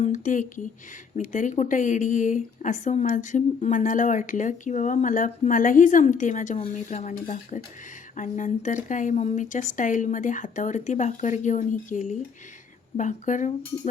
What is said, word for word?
म्हणते की मी तरी कुठं येडी आहे असं माझे मनाला वाटलं की बाबा मला मलाही जमते माझ्या मम्मीप्रमाणे भाकर. आणि नंतर काय मम्मीच्या स्टाईलमध्ये हातावरती भाकर घेऊन ही केली. भाकर